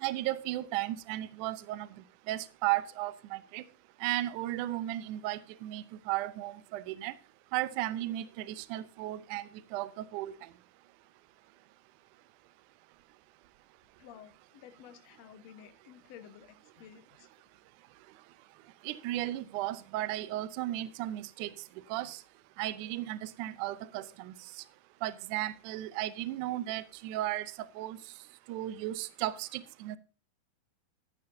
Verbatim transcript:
I did a few times and it was one of the best parts of my trip. An older woman invited me to her home for dinner. Her family made traditional food and we talked the whole time. Wow, that must have been an incredible experience. It really was, but I also made some mistakes because I didn't understand all the customs. For example, I didn't know that you are supposed to use chopsticks in a